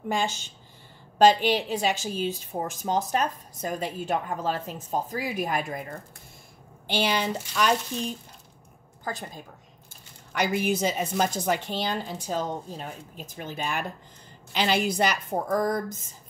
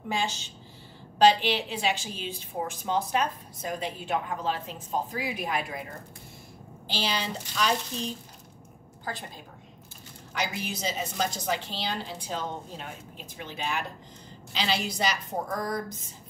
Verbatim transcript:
mesh, but it is actually used for small stuff so that you don't have a lot of things fall through your dehydrator. And I keep parchment paper. I reuse it as much as I can until, you know, it gets really bad. And I use that for herbs,